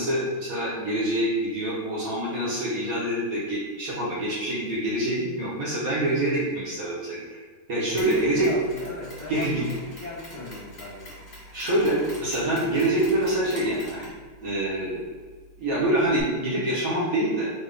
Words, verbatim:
Mesela geleceğe gidiyor. O zaman makinesi icat edip de ge şey yapar da geçmişe gidiyor, geleceğe gitmiyor. Mesela ben geleceğe de gitmek isterdim mesela. Yani şöyle gelecek geri gi Şöyle, mesela ben gelecekte mesela şey yani, eee, ya böyle hani gidip yaşamak değil de